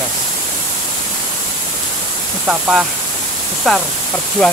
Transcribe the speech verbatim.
Betapa besar perjuangan